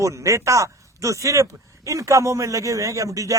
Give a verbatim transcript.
वो नेता जो सिर्फ इन कामों में लगे हुए हैं कि हम डिजाइन